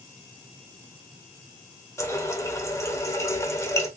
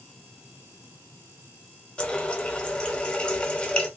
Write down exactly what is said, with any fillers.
(no speech)